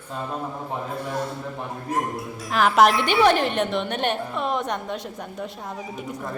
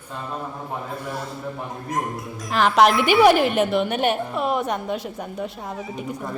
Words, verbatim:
ആ പകുതി പോലും ഇല്ലെന്ന് തോന്നുന്നല്ലേ. ഓ സന്തോഷം സന്തോഷം. ആവക്കുട്ടിക്ക്